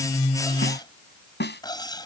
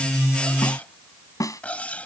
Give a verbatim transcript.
(no speech)